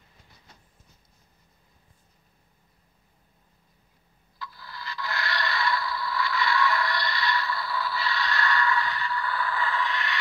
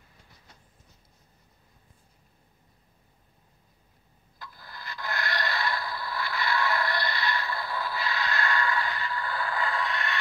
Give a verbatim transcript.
(no speech)